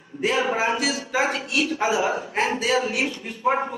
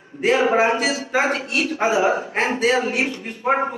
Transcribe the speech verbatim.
Their branches touch each other and their leaves whisper